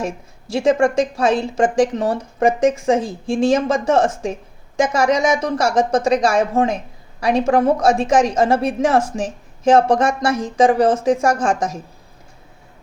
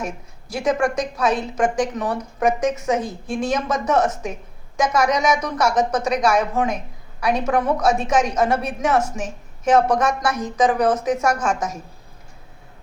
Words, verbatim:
आहेत, जिथे प्रत्येक फाईल, प्रत्येक नोंद, प्रत्येक सही ही नियमबद्ध असते, त्या कार्यालयातून कागदपत्रे गायब होणे आणि प्रमुख अधिकारी अनभिज्ञ असणे हे अपघात नाही तर व्यवस्थेचा घात आहे.